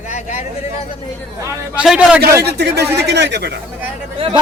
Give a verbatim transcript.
সেইটা রাখবেন।